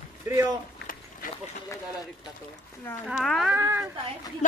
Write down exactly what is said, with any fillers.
Trio! Tapos mo daw dala rin tato. Ah!